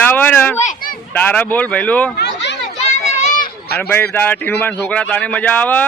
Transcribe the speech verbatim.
આવે ને તારા બોલ ભઈલું અને ભાઈ તારા ટીનુમાન છોકરા તાને મજા આવે